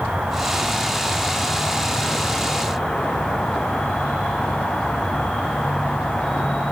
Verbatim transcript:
(no speech)